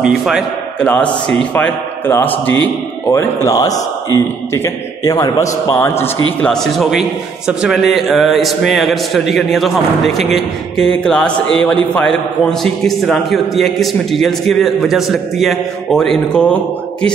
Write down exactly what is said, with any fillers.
B file, class C file, class D और class ई। ठीक है, ये हमारे पास पांच इसकी क्लासेस हो गई। सबसे पहले इसमें अगर स्टडी करनी है तो हम देखेंगे कि क्लास ए वाली फाइल कौन सी किस तरह की होती है, किस मटेरियल्स की वजह से लगती है और इनको किस